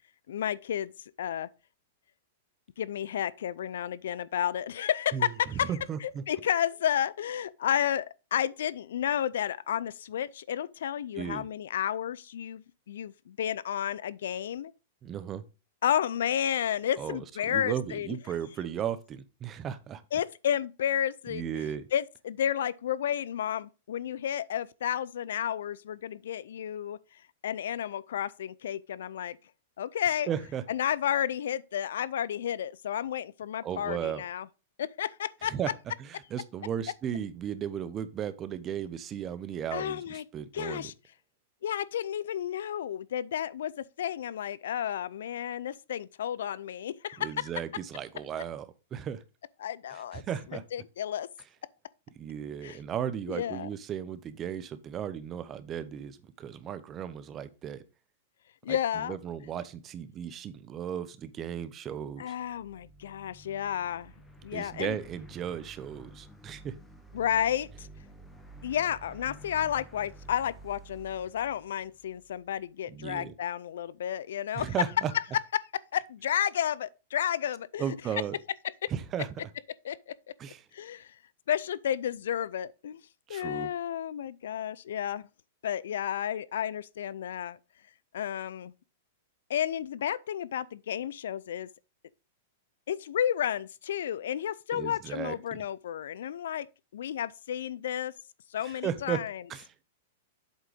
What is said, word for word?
My kids, uh, give me heck every now and again about it Mm. because, uh, I I didn't know that on the Switch, it'll tell you how Mm. many hours you've you've been on a game. Uh-huh. Oh, man, it's Oh, so you love it. embarrassing. You play it pretty often. It's embarrassing. Yeah. It's they're like, "We're waiting, mom. When you hit a thousand hours, we're gonna get you an Animal Crossing cake," and I'm like, "Okay," and I've already hit the I've already hit it, so I'm waiting for my Oh, party wow. now. That's the worst thing, being able to look back on the game and see how many Oh hours you my spent on gosh. it. Yeah, I didn't even know that that was a thing. I'm like, "Oh, man, this thing told on me." Exact it's like, wow. I know, it's ridiculous. Yeah, and already, like, what you Yeah. were saying with the game show thing, I already know how that is because my grandma's like that. Like, in the Yeah. living room watching TV, she loves the game shows. Oh my gosh, yeah. It's Yeah, and that and judge shows. Right? Yeah, uh, now see, I like wich I like watching those. I don't mind seeing somebody get Yeah. dragged down a little bit, you know? Drag him! Drag him! Sometimes. Especially if they deserve it. True. Oh my gosh, yeah. But, yeah, I I understand that. Um, and then the bad thing about the game shows is i it's reruns too, and he'll still watch 'em over and Exactly. over, and I'm like, "We have seen this so many times."